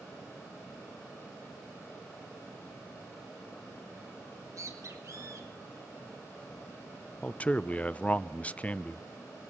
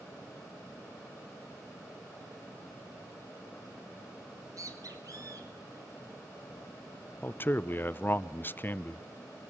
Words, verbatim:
How terribly I have wronged Miss Canby.